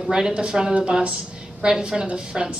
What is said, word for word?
right at the front of the bus, right in front of the front